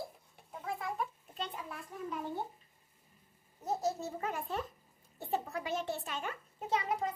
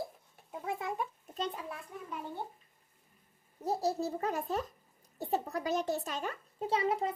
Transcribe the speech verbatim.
तो बहुत साल तक। तो फ्रेंड्स अब लास्ट में हम डालेंगे ये एक नींबू का रस है, इससे बहुत बढ़िया टेस्ट आएगा क्योंकि आंवला थोड़ा